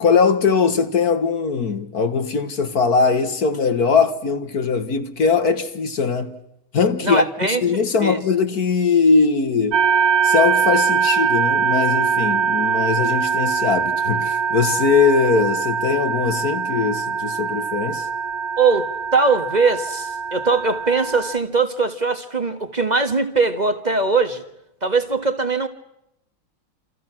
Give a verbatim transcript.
Qual é o teu? Você tem algum, algum filme que você fala, ah, esse é o melhor filme que eu já vi? Porque é, é difícil, né? Não, é Ranquear bem isso é uma difícil. coisa que. Se é algo que faz sentido, né? Mas enfim, mas a gente tem esse hábito. Você, você tem algum assim que de sua preferência? Ou talvez, eu, tô, eu penso assim, em todos que eu assisti, eu acho que o que mais me pegou até hoje, talvez porque eu também não